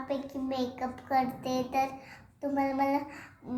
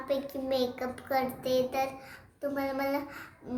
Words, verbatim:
पैकी मेकअप करते तर तुम्हाला मला